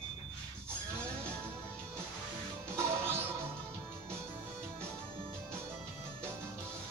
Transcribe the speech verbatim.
(no speech)